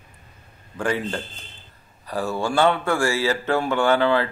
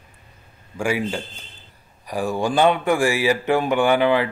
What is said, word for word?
Brain death. അത് ഒന്നാമത്തത് ഏറ്റവും പ്രധാനമായിട്ട്